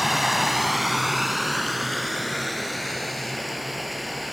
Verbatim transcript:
(no speech)